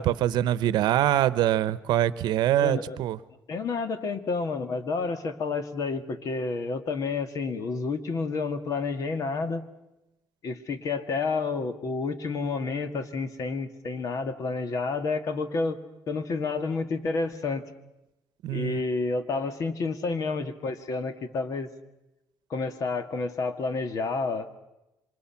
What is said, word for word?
pra fazer na virada? Qual é que é? Tipo, Tenho nada até então, mano, mas da hora você falar isso daí, porque eu também, assim, os últimos eu não planejei nada e fiquei até o, o último momento, assim, sem, sem nada planejado, e acabou que eu, que eu não fiz nada muito interessante. hum, E eu tava sentindo isso aí mesmo, tipo, esse ano aqui talvez começar, começar a planejar